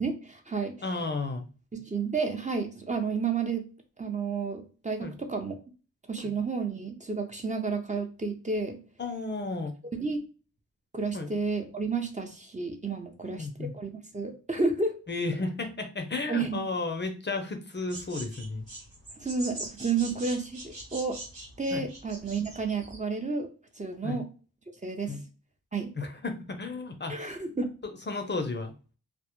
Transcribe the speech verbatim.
ね。はい。ああ。出身で、はい。あの、今まで、あの、大学はい。とかも都心の方に通学しながら通っていて、ああ。普通に暮らしはい。ておりましたし、今も暮らうんうん。しております。えはえい。ああ、めっちゃ普通そうですね。普通の、普通の暮らしを、で、はい。あの、田舎に憧れる普通はい。の女性でうん す。はい。あ、そその当時は。